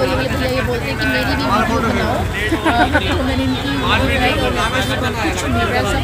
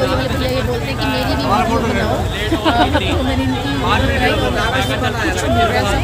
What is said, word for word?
तो ये वाले भैया ये बोलते हैं कि मेरी भी वीडियो बनाओ, तो मैंने इनकी वीडियो बनाई और यहाँ पर कुछ मिल रहा है सब